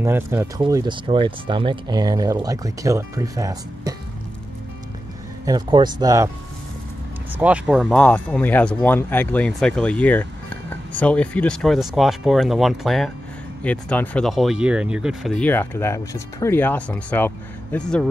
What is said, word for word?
And then it's going to totally destroy its stomach, and it'll likely kill it pretty fast. And of course, the squash borer moth only has one egg-laying cycle a year. So if you destroy the squash borer in the one plant, it's done for the whole year, and you're good for the year after that, which is pretty awesome. So this is a